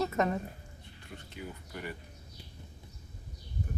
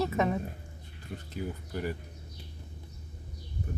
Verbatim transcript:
Камера. Трошки його вперед.